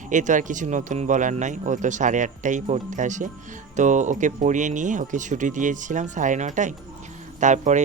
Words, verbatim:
এ তো আর কিছু নতুন বলার নয়, ও তো সাড়ে আটটাই পড়তে আসে। তো ওকে পড়িয়ে নিয়ে ওকে ছুটি দিয়েছিলাম সাড়ে নটায়। তারপরে